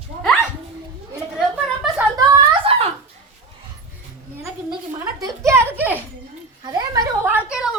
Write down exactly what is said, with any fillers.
எனக்கு ரொம்ப ரொம்ப சந்தோஷம். எனக்கு இன்னைக்கு மன திருப்தியா இருக்கு. அதே மாதிரி உன் வாழ்க்கையில